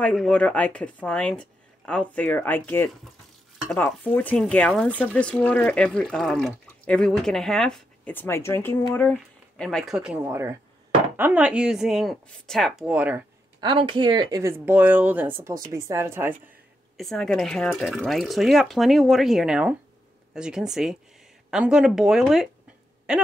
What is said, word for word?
water I could find out there. I get about fourteen gallons of this water every um every week and a half. It's my drinking water and my cooking water. I'm not using tap water. I don't care if it's boiled and it's supposed to be sanitized. It's not going to happen, right? So you got plenty of water here now, as you can see. I'm going to boil it